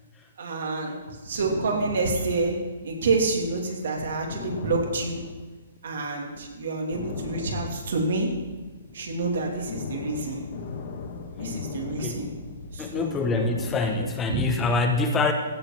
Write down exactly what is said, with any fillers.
And so coming next year, in case you notice that I actually blocked you and you're unable to reach out to me, you should know that this is the reason. This is the reason. No, no problem. It's fine. It's fine. If our different